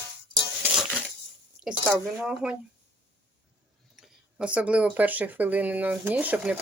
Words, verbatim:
І ставлю на огонь. Особливо перші хвилини на огні, щоб не